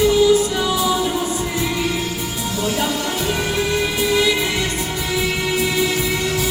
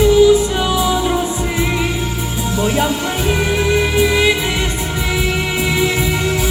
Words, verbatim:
Моя